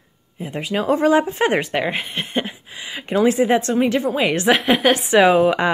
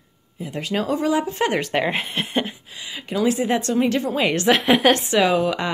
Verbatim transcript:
Yeah, there's no overlap of feathers there. I can only say that so many different ways. So, uh,